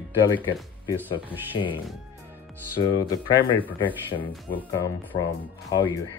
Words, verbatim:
delicate piece of machine. So the primary protection will come from how you